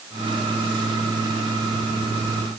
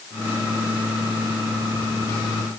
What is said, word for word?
(no speech)